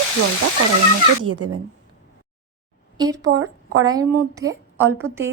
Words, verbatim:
জলটা কড়াইয়ের মধ্যে দিয়ে দেবেন। এরপর কড়াইয়ের মধ্যে অল্প তেল